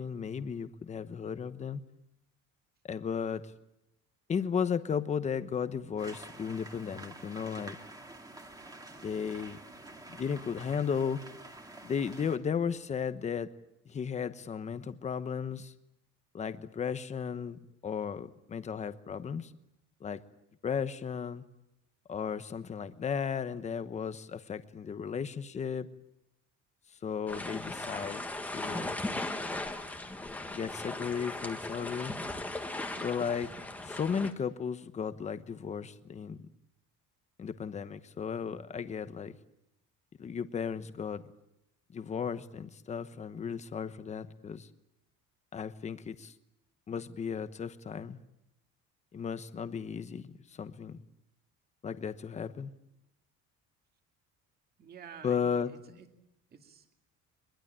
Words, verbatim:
Maybe you could have heard of them. Uh, but it was a couple that got divorced during the pandemic. You know, like they didn't could handle. They they they were said that he had some mental problems, like depression or mental health problems, like depression or something like that, and that was affecting the relationship. So they decide to get separated for each other. But like so many couples got like divorced in in the pandemic. So I get like your parents got divorced and stuff. I'm really sorry for that because I think it's must be a tough time. It must not be easy something like that to happen. Yeah, it, But it's it, it's